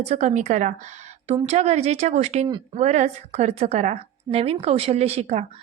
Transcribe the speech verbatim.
खर्च कमी करा. तुमच्या गरजेच्या गोष्टींवरच खर्च करा. नवीन कौशल्य शिका.